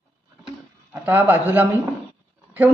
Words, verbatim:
आता बाजूला मी ठेवून